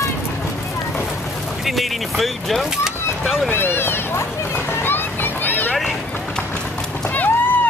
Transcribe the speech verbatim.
You didn't eat any food, Joe. I'm telling you. Are you ready?